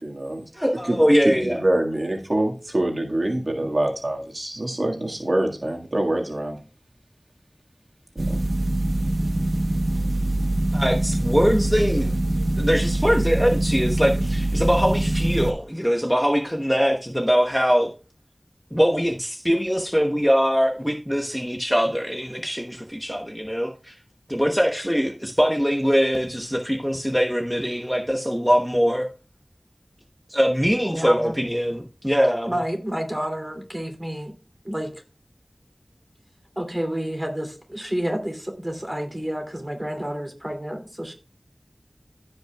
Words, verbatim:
You know, it could, Oh, it yeah, could yeah, be yeah. very meaningful to a degree, but a lot of times it's just like just words, man. Throw words around. You know. Uh, it's words they there's just words they're empty. It's like it's about how we feel, you know, it's about how we connect, it's about how what we experience when we are witnessing each other and in exchange with each other, you know? The words actually it's body language, it's the frequency that you're emitting, like that's a lot more uh, meaningful in my Yeah. opinion. Yeah. My my daughter gave me like okay, we had this she had this this idea because my granddaughter is pregnant, so she,